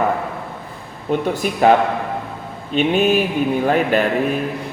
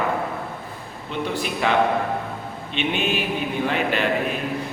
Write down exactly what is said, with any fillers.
Untuk sikap ini dinilai dari